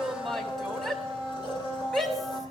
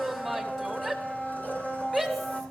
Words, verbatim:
My donut? It's